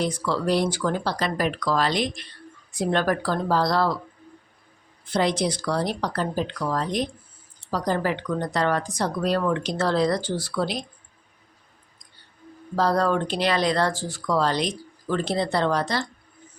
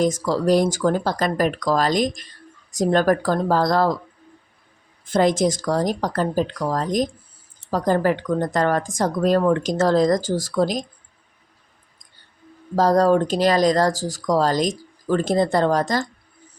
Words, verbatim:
వేసుకో వేయించుకొని పక్కన పెట్టుకోవాలి. సిమ్లో పెట్టుకొని బాగా ఫ్రై చేసుకొని పక్కన పెట్టుకోవాలి. పక్కన పెట్టుకున్న తర్వాత సగ్గుబియ్యం ఉడికిందో లేదో చూసుకొని బాగా ఉడికినాయా లేదా చూసుకోవాలి. ఉడికిన తర్వాత